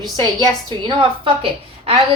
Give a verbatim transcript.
You say yes to, you know what, fuck it. I